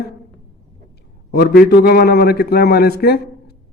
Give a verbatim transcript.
और B to का मान हमारा कितना है, माइनस के